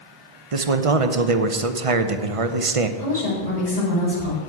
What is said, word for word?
This went on until they were so tired they could hardly stand. Push up or make someone else pull.